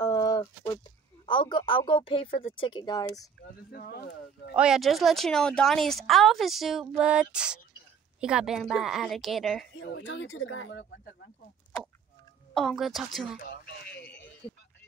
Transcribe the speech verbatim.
Uh, I'll go. I'll go pay for the ticket, guys. Oh yeah, just let you know, Donnie's out of his suit, but he got bitten by an alligator. Yeah, we're talking to the guy. Oh, oh, I'm gonna talk to him.